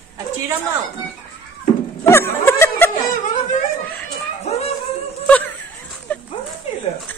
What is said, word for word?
Atira a mão. Vai, filha.